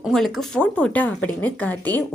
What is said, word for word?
உங்களுக்கு ஃபோன் போட்டா அப்படின்னு கார்த்தி